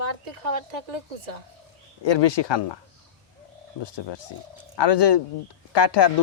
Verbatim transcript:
বাড়তি খাবার থাকলে কুচা, এর বেশি খান না। বুঝতে পারছি। আর ওই যে কাঠা